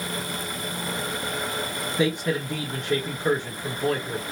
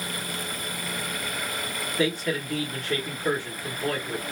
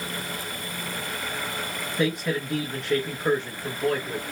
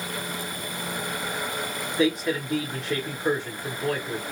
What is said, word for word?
Fates had indeed been shaping Persian from boyhood